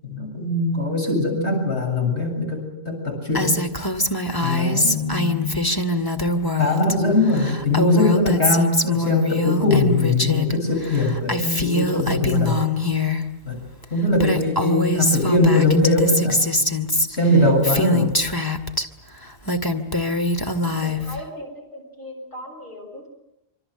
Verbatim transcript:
Nó cũng có cái sự dẫn dắt và lồng ghép với các tập tập truyện. As I close my eyes, I envision another world, a world that seems more real and rigid. I feel I belong here. But I always fall back into this existence, feeling trapped, like I'm buried alive.